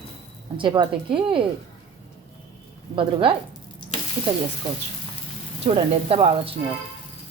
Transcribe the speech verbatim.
చపాతీకి బదులుగా ఇట్లా చేసుకోవచ్చు. చూడండి ఎంత బాగా వచ్చినాయో.